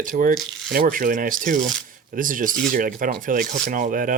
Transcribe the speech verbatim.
to work, and it works really nice too. But this is just easier. Like if I don't feel like hooking all that up.